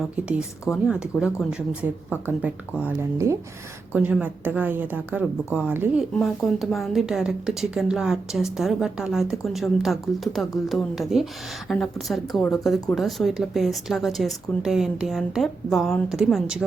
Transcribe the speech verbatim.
లోకి తీసుకొని అది కూడా కొంచెం సేపు పక్కన పెట్టుకోవాలండి. కొంచెం మెత్తగా అయ్యేదాకా రుబ్బుకోవాలి. మా కొంతమంది డైరెక్ట్ చికెన్లో యాడ్ చేస్తారు, బట్ అలా అయితే కొంచెం తగులుతూ తగులుతూ ఉంటుంది అండ్ అప్పుడు సరిగ్గా ఉడకదు కూడా. సో ఇట్లా పేస్ట్ లాగా చేసుకుంటే ఏంటి అంటే బాగుంటుంది, మంచిగా